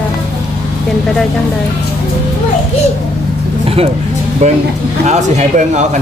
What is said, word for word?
เป็นไปได้จังใดเบิ่งเอาสิให้เบิ่งเอาคัน